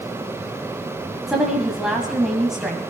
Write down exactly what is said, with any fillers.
Summoning his last remaining strength,